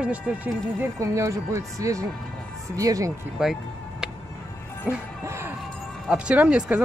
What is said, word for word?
Можно, что через недельку у меня уже будет свеженький, свеженький байк. А вчера мне сказал,